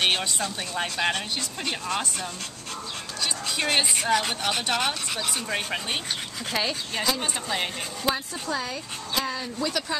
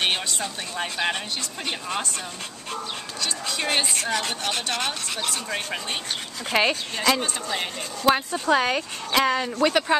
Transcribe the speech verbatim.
or something like that. I mean, she's pretty awesome. She's curious uh, with other dogs, but seems very friendly. Okay. Yeah, she and wants to play, I think. Wants to play. And with the